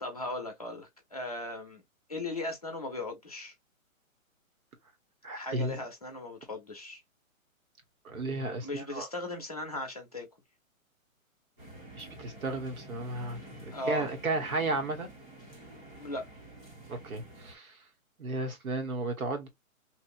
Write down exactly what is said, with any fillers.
طب هقول لك هقول لك أم... ايه اللي ليه اسنان وما بيعضش؟ حاجه ليها اسنان وما بتعضش، ليها مش أسنان بتستخدم سنانها عشان تاكل. مش بتستخدم سنانها. كان اه كان حية عامة. لا. اوكي. ليها أسنان وما بتعض.